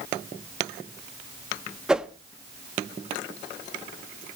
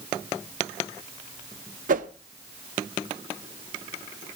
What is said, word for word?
(no speech)